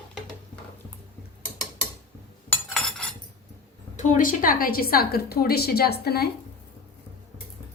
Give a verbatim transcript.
थोडीशी टाकायची साखर, थोडीशी, जास्त नाही.